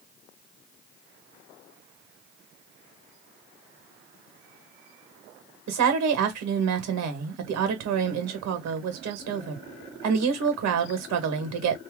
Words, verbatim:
The Saturday afternoon matinee at the auditorium in Chicago was just over, and the usual crowd was struggling to get